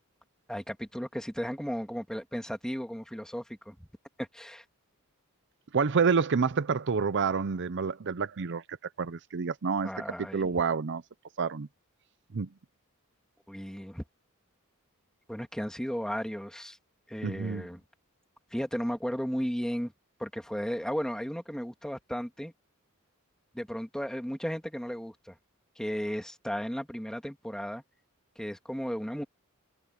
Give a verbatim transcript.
Hay capítulos que sí te dejan como, como pe- pensativo, como filosófico. ¿Cuál fue de los que más te perturbaron de, Mal- de Black Mirror que te acuerdes? Que digas, no, este capítulo, Ay, wow, no, se pasaron. uy. Bueno, es que han sido varios. Ujú, Eh, fíjate, no me acuerdo muy bien porque fue... Ah, bueno, hay uno que me gusta bastante. De pronto hay mucha gente que no le gusta, que está en la primera temporada, que es como de una mujer.